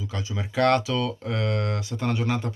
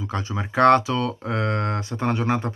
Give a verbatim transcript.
sul calciomercato. Eh, è stata una giornata